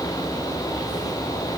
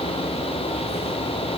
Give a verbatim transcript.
(no speech)